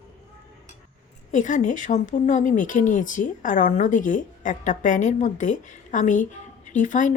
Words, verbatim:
এখানে সম্পূর্ণ আমি মেখে নিয়েছি। আর অন্যদিকে একটা প্যানের মধ্যে আমি রিফাইন